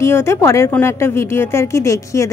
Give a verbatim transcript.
ভিডিওতে পরের কোনো একটা ভিডিওতে আর কি দেখিয়ে